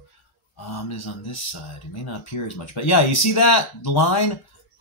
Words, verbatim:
um, is on this side. It may not appear as much, but yeah, you see that line?